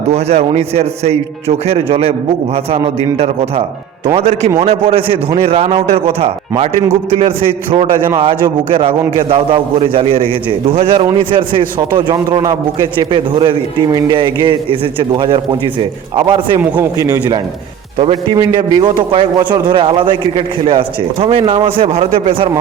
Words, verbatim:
দু হাজার উনিশের সেই চোখের জলে বুক ভাসানো দিনটার কথা। তোমাদের কি মনে পড়ে সেই ধোনির রান আউটের কথা? মার্টিন গুপ্তিলের সেই থ্রোটা যেন আজও বুকের আগুনকে দাউ দাউ করে জ্বালিয়ে রেখেছে। দু হাজার উনিশের সেই শত যন্ত্রণা বুকে চেপে ধরে টিম ইন্ডিয়া এগিয়ে এসেছে দু হাজার পঁচিশে আবার সেই মুখোমুখি নিউজিল্যান্ড। তবে টিম ইন্ডিয়া বিগত কয়েক বছর ধরে আলাদাই ক্রিকেট খেলে আসছে। প্রথমেই নাম আসে ভারতীয় পেসার